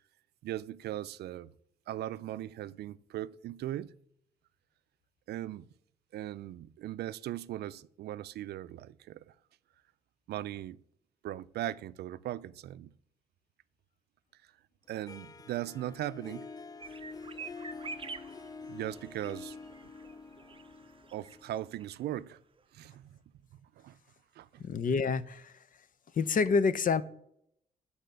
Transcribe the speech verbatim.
just because uh, a lot of money has been put into it, and and investors want to want to see their like uh, money brought back into their pockets, and and that's not happening just because of how things work. Yeah, it's a good example.